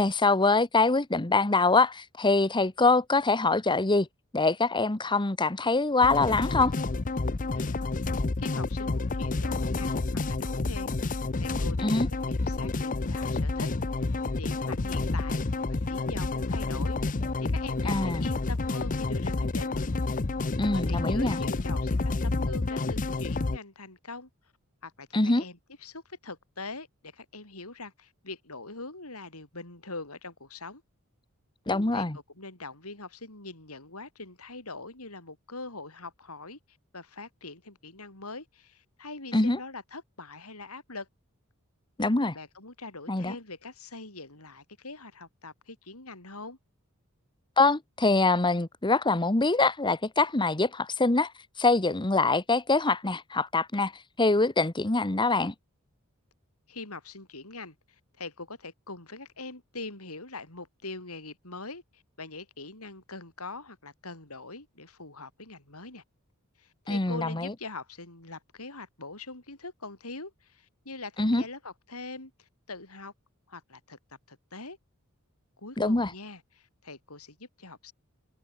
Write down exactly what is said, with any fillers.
So với cái quyết định ban đầu á, thì thầy cô có thể hỗ trợ gì để các em không cảm thấy quá lo lắng không? Khi học sinh muốn chuyển đổi theo một ngành công nghệ, thầy cô Ừm hứm. nên kiểm soát lại sở thích, điểm mạnh hiện tại và lý do muốn thay đổi thì các em À, cảm thấy yên tâm hơn khi đưa ra quyết định. Ừm, Hãy đồng ý nhớ nha. giữ cho học sinh là tấm gương đã từng chuyển ngành thành công hoặc là cho Ừm các hứm. em tiếp xúc với thực tế để các em hiểu rằng việc đổi hướng là điều bình thường ở trong cuộc sống. Đúng Thầy rồi. cô cũng nên động viên học sinh nhìn nhận quá trình thay đổi như là một cơ hội học hỏi và phát triển thêm kỹ năng mới, thay vì Ừm xem hứm, đó là thất bại hay là áp lực. đúng rồi, Bạn có muốn trao đổi hay đó. thêm về cách xây dựng lại cái kế hoạch học tập khi chuyển ngành không? Vâng, thì, à, mình rất là muốn biết á, là cái cách mà giúp học sinh á, xây dựng lại cái kế hoạch nè, học tập nè, khi quyết định chuyển ngành đó bạn. Khi mà học sinh chuyển ngành, thầy cô có thể cùng với các em tìm hiểu lại mục tiêu nghề nghiệp mới và những kỹ năng cần có hoặc là cần đổi để phù hợp với ngành mới nè. Thầy Ừm, cô đồng nên giúp ý. cho học sinh lập kế hoạch bổ sung kiến thức còn thiếu, như là Ừm tham hứm, gia lớp học thêm, tự học hoặc là thực tập thực tế. Cuối đúng rồi. cùng nha, thầy cô sẽ giúp cho học